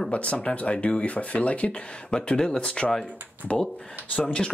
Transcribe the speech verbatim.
but sometimes I do if I feel like it. But today let's try both. So I'm just